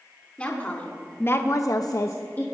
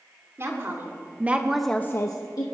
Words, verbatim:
Now, Polly, Mademoiselle says if